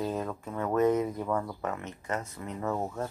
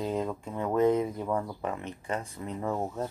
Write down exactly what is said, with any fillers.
Eh, lo que me voy a ir llevando para mi casa, mi nuevo hogar.